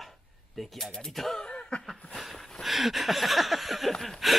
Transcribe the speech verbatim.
出来上がりと